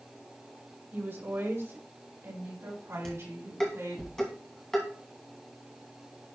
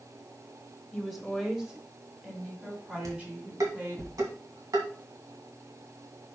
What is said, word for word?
He was always a Negro prodigy who played